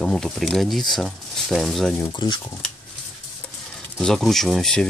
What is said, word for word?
Кому-то пригодится. Ставим заднюю крышку. Закручиваем все